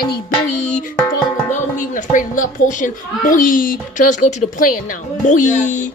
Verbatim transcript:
Boy, follow me when I spray the love potion. Boy, so let's go to the plan now. Boy.